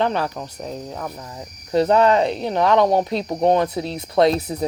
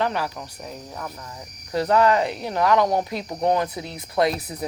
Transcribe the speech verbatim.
I'm not gonna say it. I'm not, cause I, you know, I don't want people going to these places and